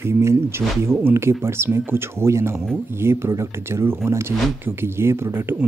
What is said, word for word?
female जो भी हो उनके पर्स में कुछ हो या ना हो, ये प्रोडक्ट ज़रूर होना चाहिए, क्योंकि ये प्रोडक्ट उन